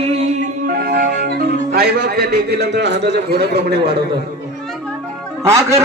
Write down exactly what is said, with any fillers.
आई बाप त्या लेकीला तर हाताच्या घोड्याप्रमाणे वाढवतात.